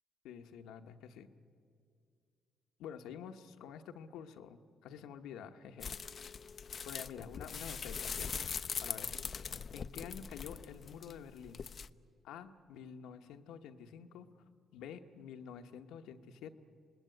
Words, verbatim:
Sí, sí, la verdad es que sí. Bueno, seguimos con este concurso. Casi se me olvida, jeje. Bueno, ya mira, una, una de serie. Para ver. ¿En qué año cayó el muro de Berlín? A, mil novecientos ochenta y cinco, B, mil novecientos ochenta y siete,